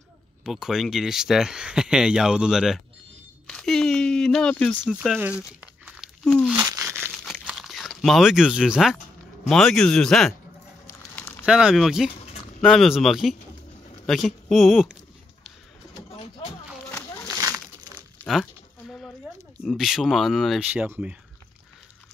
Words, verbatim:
Bu koyun girişte yavruları. Hey, ne yapıyorsun sen? Mavi gözlüğünüz ha? Mavi gözlüğünüz ha? Sen ne yapıyorsun bakayım? Ne yapıyorsun bakayım? Bakayım. Uuu. Ha? Bir şey olma, analar bir şey yapmıyor.